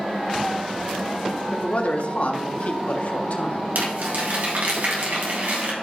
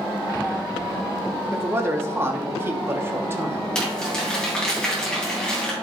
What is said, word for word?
If the weather is hot, it will keep but a short time.